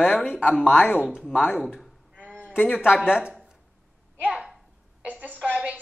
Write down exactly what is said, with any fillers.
Very uh, mild, mild. Mm. Can you type that? Yeah, it's describing